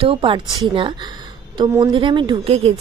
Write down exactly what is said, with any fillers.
উঠতেও পারছি না। তো মন্দিরে আমি ঢুকে গেছি।